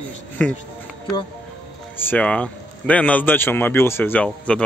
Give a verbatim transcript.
Все. Все. Да я на сдачу он мобился взял за два.